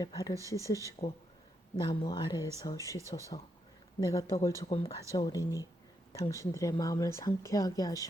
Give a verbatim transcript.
발을 씻으시고 나무 아래에서 쉬소서. 내가 떡을 조금 가져오리니 당신들의 마음을 상쾌하게 하시고